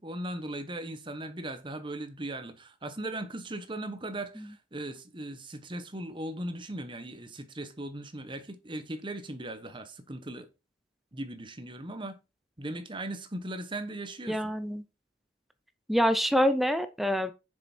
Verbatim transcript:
Ondan dolayı da insanlar biraz daha böyle duyarlı. Aslında ben kız çocuklarına bu kadar e, e, stressful olduğunu düşünmüyorum. Yani e, stresli olduğunu düşünmüyorum. Erkek erkekler için biraz daha sıkıntılı gibi düşünüyorum ama demek ki aynı sıkıntıları sen de yaşıyorsun. Yani. Ya şöyle, eee